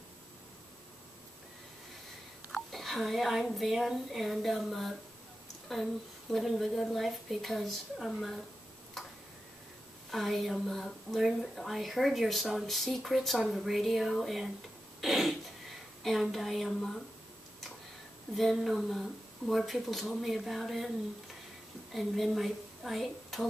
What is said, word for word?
Hi, I'm Van, and um, uh, I'm living the good life because um, uh, I um, uh, learned. I heard your song "Secrets" on the radio, and and I am. Um, uh, then um, uh, more people told me about it, and and then my I told.